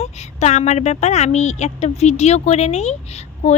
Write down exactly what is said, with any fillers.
তো আমার ব্যাপার, আমি একটা ভিডিও করে নেই।